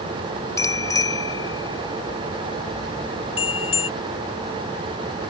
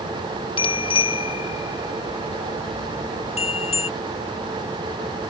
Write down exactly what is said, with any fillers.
(no speech)